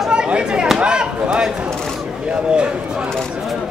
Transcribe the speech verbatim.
Jawohl.